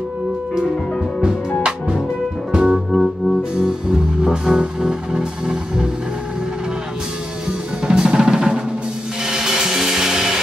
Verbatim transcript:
(no speech)